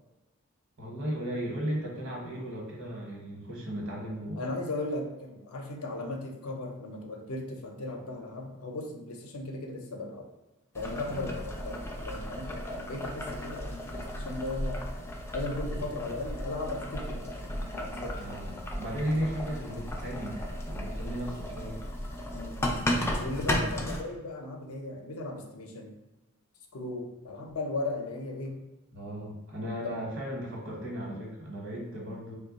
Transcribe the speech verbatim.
والله قليل، قول لي انت بتلعب ايه ولو كده يعني نخش ونتعلم. انا عايز اقول لك، عارف انت علامات الكبر لما تبقى كبرت فتلعب بقى العاب؟ هو بص، البلاي ستيشن كده كده لسه بلعب. يعني انا اغلب الامتحانات بقيت احس ان البلاي ستيشن ده هو انا كل فتره على الاقل العب افتكر ذكريات معايا. بعدين دي حاجه بتساعدني يعني تخليني اصحى شويه. واللي بقى بقى بقى العاب اللي هي بقيت العب استيميشن، سكرو، العاب بقى الورق اللي هي ايه. اه انا فعلا انت فكرتني على فكره، انا بقيت برضو